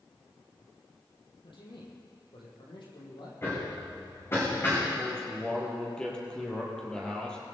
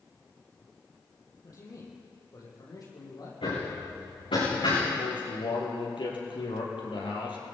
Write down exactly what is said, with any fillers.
What do you mean? Was it furnished when you left? Most of the water won't get clear up to the house.